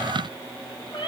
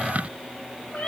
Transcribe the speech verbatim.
(no speech)